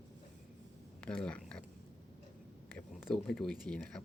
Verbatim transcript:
ด้านหลังครับเดี๋ยวผมซูมให้ดูอีกทีนะครับ